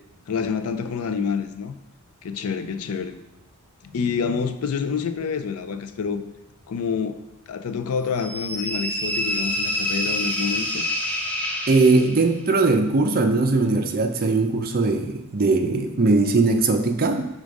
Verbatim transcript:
relaciona tanto con los animales, ¿no? Qué chévere, qué chévere. Y digamos, pues uno siempre ve eso de las vacas, pero como te ha tocado trabajar con algún animal exótico, digamos, en la carrera o en algún momento. Eh, dentro del curso, al menos en la universidad, sí hay un curso de, de medicina exótica.